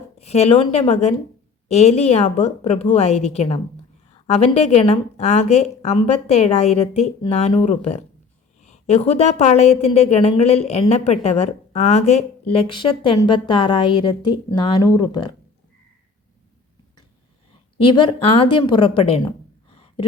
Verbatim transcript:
ഹെലോൻ്റെ മകൻ ഏലിയാബ് പ്രഭുവായിരിക്കണം. അവൻ്റെ ഗണം ആകെ അമ്പത്തേഴായിരത്തി നാനൂറ് പേർ. യഹൂദ പാളയത്തിൻ്റെ ഗണങ്ങളിൽ എണ്ണപ്പെട്ടവർ ആകെ ലക്ഷത്തെൺപത്താറായിരത്തി നാനൂറ് പേർ. ഇവർ ആദ്യം പുറപ്പെടണം.